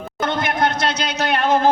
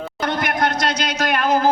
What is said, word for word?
રૂપિયા ખર્ચા જાય તો આવો